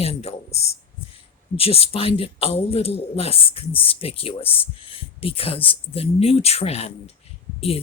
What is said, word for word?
handles. Just find it a little less conspicuous because the new trend is